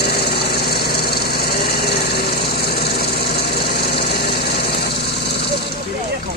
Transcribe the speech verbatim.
Переехал.